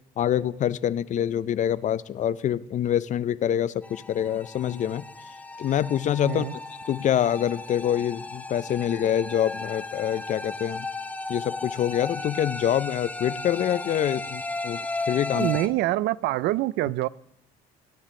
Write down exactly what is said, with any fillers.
आगे को खर्च करने के लिए जो भी रहेगा पास्ट, और फिर इन्वेस्टमेंट भी करेगा, सब कुछ करेगा। समझ गया मैं। तो मैं पूछना चाहता हूँ, तू क्या, अगर तेरे को ये पैसे मिल गए, जॉब क्या कहते हैं, ये सब कुछ हो गया, तो तू क्या जॉब क्विट कर देगा क्या, फिर भी काम कर? नहीं यार, मैं पागल हूँ क्या? जॉब